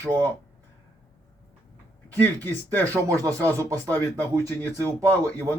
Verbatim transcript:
що кількість, те, що можна зразу поставити на гусениці, упало, і вони